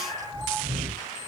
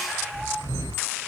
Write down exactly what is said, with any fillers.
(no speech)